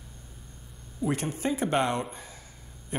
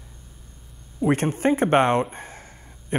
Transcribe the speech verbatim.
We can think about, you